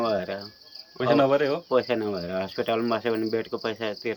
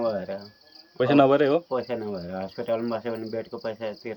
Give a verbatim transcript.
बरं पैसे नंबर आहे हो पैसे नंबर हॉस्पिटल में से बेड को पैसा